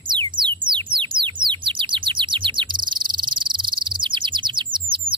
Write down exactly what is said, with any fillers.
(no speech)